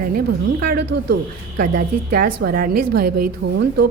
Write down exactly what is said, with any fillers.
त्याने भरून काढत होतो. कदाचित त्या स्वरांनीच भयभीत होऊन तो